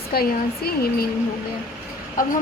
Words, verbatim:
इसका यहाँ से ये मीनिंग हो गया। अब हम